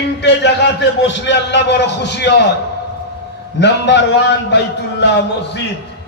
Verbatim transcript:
তিনটে জায়গাতে বসলে আল্লাহ বড় খুশি হয়। নাম্বার ওয়ান বাইতুল্লাহ, মসজিদ।